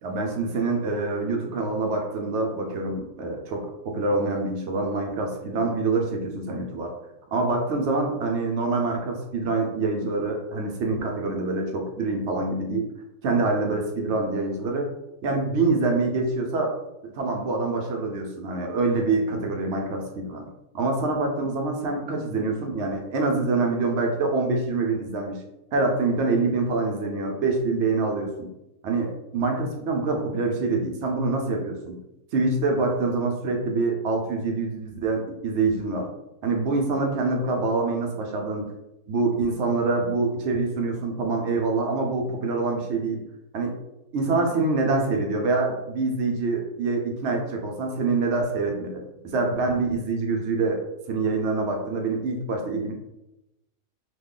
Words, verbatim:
Ya ben şimdi senin e, YouTube kanalına baktığımda bakıyorum e, çok popüler olmayan bir iş olan Minecraft speedrun videoları çekiyorsun sen YouTube'a. Ama baktığım zaman hani normal Minecraft speedrun yayıncıları hani senin kategoride böyle çok Dream falan gibi değil. Kendi halinde böyle speedrun yayıncıları yani bin izlenmeyi geçiyorsa tamam bu adam başarılı diyorsun. Hani öyle bir kategori Minecraft speedrun. Ama sana baktığımız zaman sen kaç izleniyorsun? Yani en az izlenen videon belki de on beş yirmi bin izlenmiş. Her attığın videon elli bin falan izleniyor. beş bin beğeni alıyorsun. Hani Minecraft speedrun bu kadar popüler bir şey de değil. Sen bunu nasıl yapıyorsun? Twitch'te baktığım zaman sürekli bir altı yüz yedi yüz izleyen izleyicin var. Hani bu insanları kendine bu kadar bağlamayı nasıl başardın? Bu insanlara bu içeriği sunuyorsun, tamam eyvallah, ama bu popüler olan bir şey değil. Hani insanlar seni neden seyrediyor veya bir izleyiciye ikna edecek olsan seni neden seyretmeli? Mesela ben bir izleyici gözüyle senin yayınlarına baktığımda benim ilk başta ilgimi